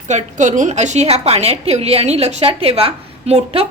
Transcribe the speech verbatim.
cut करून अशी ह्या पाण्यात ठेवली आणि लक्षात ठेवा मोठं